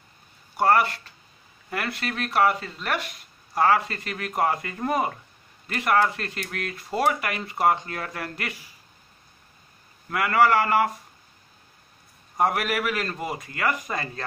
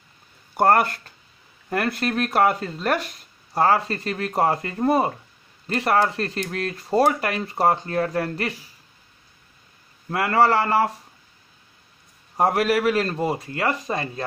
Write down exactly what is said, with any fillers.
cost, M C B cost is less, R C C B cost is more. This R C C B is four times costlier than this. Manual on off available in both yes and yes.